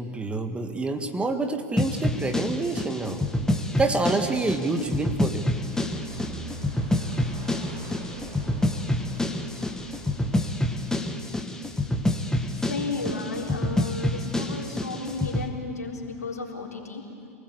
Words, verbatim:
Global young small budget films get recognition now. That's honestly a huge win for you. Same here, man. Uh, discovered so many hidden gems because of O T T.